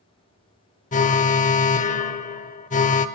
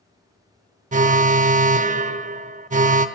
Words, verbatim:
(no speech)